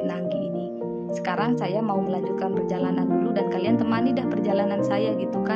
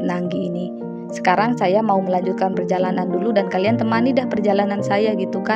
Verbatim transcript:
Nanggi ini. Sekarang saya mau melanjutkan perjalanan dulu dan kalian temani dah perjalanan saya gitu kan.